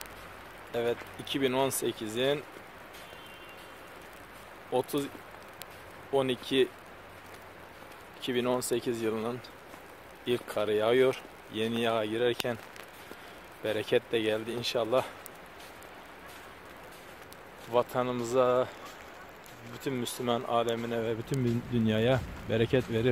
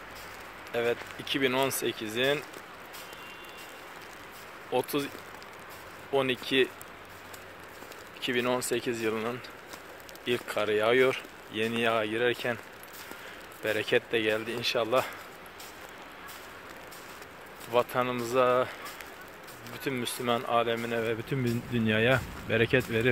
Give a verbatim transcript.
Evet, iki bin on sekizin otuz on iki iki bin on sekiz yılının ilk karı yağıyor. Yeni yağa girerken bereket de geldi inşallah. Vatanımıza, bütün Müslüman alemine ve bütün dünyaya bereket verir.